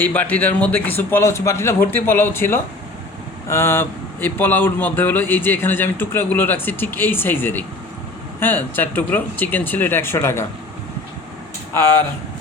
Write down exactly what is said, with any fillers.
এই বাটিটার মধ্যে কিছু পোলাও, বাটিটা ভর্তি পোলাও ছিল। এই পোলাওর মধ্যে হলো এই যে এখানে যে আমি টুকরাগুলো রাখছি ঠিক এই সাইজেরই, হ্যাঁ চার টুকরো চিকেন ছিল, এটা একশো টাকা। আর